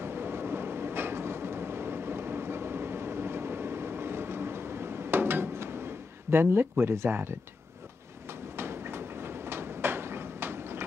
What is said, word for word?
Then liquid is added.